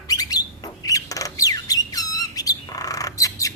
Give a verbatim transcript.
(no speech)